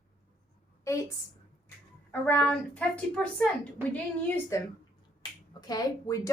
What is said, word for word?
it's around fifty percent. We didn't use them. Okay, we don't